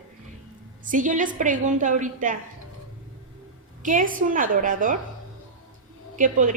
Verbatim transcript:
Si yo les pregunto ahorita, ¿qué es un adorador? ¿Qué podría